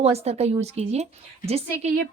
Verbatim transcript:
अस्तर का यूज़ कीजिए जिससे कि ये